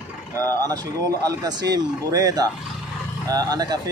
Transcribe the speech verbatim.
أنا شغل القاسم بريدة أنا كافي